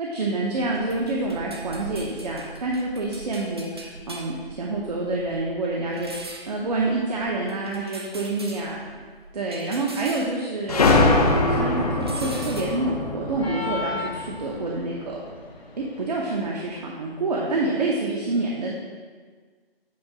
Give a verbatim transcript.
他只能这样就用这种来缓解一下，但是会羡慕，嗯，前后左右的人，如果人家是，呃，不管是一家人啊，还是闺蜜啊，对，然后还有就是，像特别特别那种活动，比如说我当时去德国的那个，哎，不叫圣诞市场，过了，但也类似于新年的。